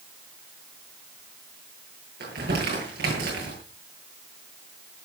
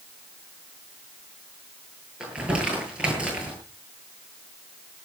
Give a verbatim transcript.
(no speech)